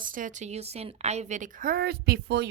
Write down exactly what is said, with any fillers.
to using Ayurvedic herbs before you